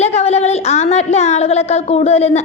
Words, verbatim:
ചില കവലകളിൽ ആ നാട്ടിലെ ആളുകളെക്കാൾ കൂടുതലെന്ന്